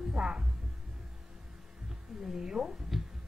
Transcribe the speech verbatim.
giảm nếu